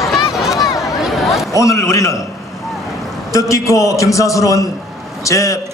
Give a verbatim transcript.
오늘 우리는 뜻깊고 경사스러운 제